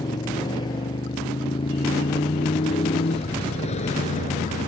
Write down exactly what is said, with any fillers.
(no speech)